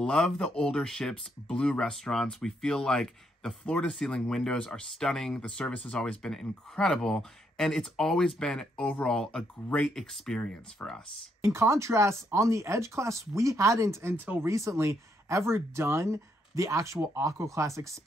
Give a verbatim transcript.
Love the older ships, blue restaurants. We feel like the floor-to-ceiling windows are stunning. The service has always been incredible, and it's always been overall a great experience for us. In contrast, on the Edge class, we hadn't until recently ever done the actual Aqua class experience